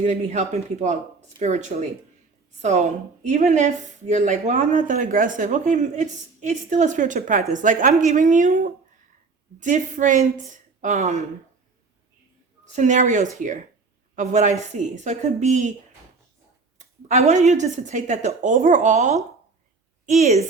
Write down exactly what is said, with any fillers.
You're going to be helping people out spiritually. So even if you're like, well, I'm not that aggressive. Okay, it's it's still a spiritual practice. Like, I'm giving you different um, scenarios here of what I see. So it could be, I want you just to take that the overall is